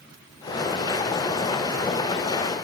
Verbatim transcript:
(no speech)